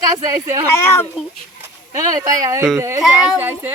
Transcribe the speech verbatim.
কাছে আইছে হ্যাঁ তাই আইছে